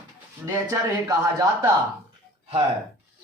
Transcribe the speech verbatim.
Nature भी कहा जाता है।